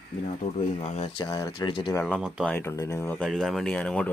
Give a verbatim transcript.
ഇതിനകത്തോട്ട് പോയി ഇറച്ചിയടിച്ചിട്ട് വെള്ളം മൊത്തം ആയിട്ടുണ്ട്. ഇനി കഴുകാൻ വേണ്ടി ഞാൻ അങ്ങോട്ട്